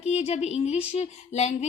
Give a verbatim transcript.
कि ये जब इंग्लिश लैंग्वेज